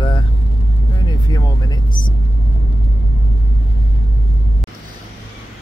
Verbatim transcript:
There, only a few more minutes.